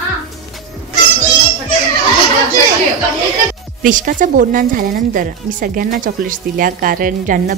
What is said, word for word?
रिश्काचं बोलणं झाल्यानंतर मी सगळ्यांना चॉकलेट्स दिल्या, कारण ज्यांना